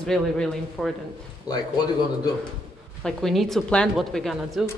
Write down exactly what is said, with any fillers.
Really, really important. Like, what are you going to do? Like, we need to plan what we're going to do.